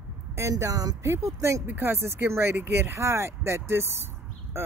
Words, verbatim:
And um, people think because it's getting ready to get hot that this